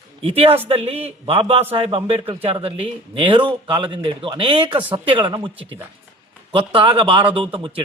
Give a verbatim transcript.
ಇತಿಹಾಸದಲ್ಲಿ ಬಾಬಾ ಸಾಹೇಬ್ ಅಂಬೇಡ್ಕರ್ ವಿಚಾರದಲ್ಲಿ ನೆಹರು ಕಾಲದಿಂದ ಹಿಡಿದು ಅನೇಕ ಸತ್ಯಗಳನ್ನು ಮುಚ್ಚಿಟ್ಟಿದ್ದಾರೆ, ಗೊತ್ತಾಗಬಾರದು ಅಂತ ಮುಚ್ಚಿಟ್ಟಿದ್ದಾರೆ.